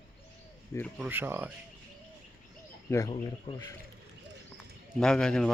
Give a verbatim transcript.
વીરપુરુષ હોય જય હો વીરપુરુષ નાગાર્જુન